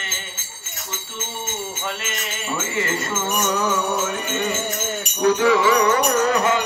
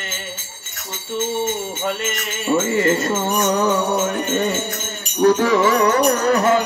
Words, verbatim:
কুতূহলে, ওই এসো কুতূহলে।